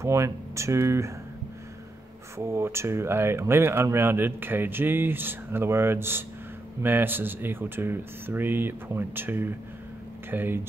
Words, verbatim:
point two four two eight. I'm leaving it unrounded, kgs. In other words, mass is equal to three point two kilograms.